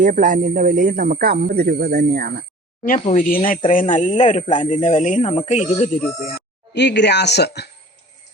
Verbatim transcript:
ഈ പ്ലാന്റിന്റെ വിലയും നമുക്ക് അമ്പത് രൂപ തന്നെയാണ്. ഞാൻ പോയിരിക്കുന്ന ഇത്രയും നല്ല ഒരു പ്ലാന്റിന്റെ വിലയും നമുക്ക് ഇരുപത് രൂപയാണ്. ഈ ഗ്രാസ്